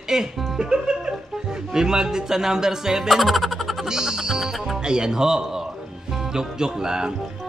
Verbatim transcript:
Eh, may magnet sa number seven. Ayan ho. Joke-joke lang.